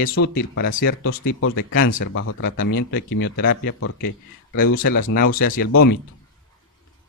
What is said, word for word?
Es útil para ciertos tipos de cáncer bajo tratamiento de quimioterapia porque reduce las náuseas y el vómito.